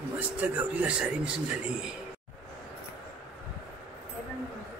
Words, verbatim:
मस्त गौरीला साडी नेसून झाली.